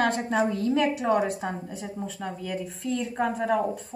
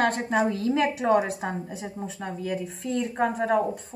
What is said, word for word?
As ek nou hiermee klaar is, dan is dit mos nou weer die vierkant wat daar op